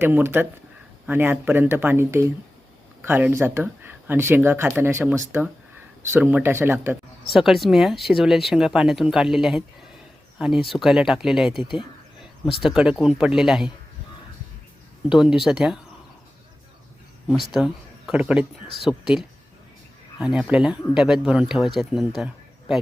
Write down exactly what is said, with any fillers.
ते मुरतात आणि आतपर्यंत पाणी ते खारट जातं आणि शेंगा खाताना अशा मस्त सुरमट अशा लागतात. सकाळीच मी ह्या शिजवलेल्या शेंगा पाण्यातून काढलेल्या आहेत आणि सुकायला टाकलेल्या आहेत. इथे मस्त कडक ऊन पडलेलं आहे. दोन दिवसात ह्या मस्त कडकडीत सुकतील आणि आपल्याला डब्यात भरून ठेवायच्या आहेत नंतर.